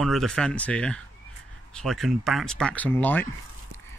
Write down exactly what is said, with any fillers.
corner of the fence here so I can bounce back some light.